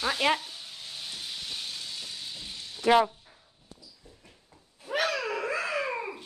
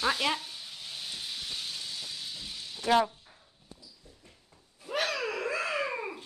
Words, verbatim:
Ah, ja. Ciao.